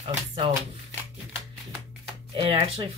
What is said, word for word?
Oh, so it actually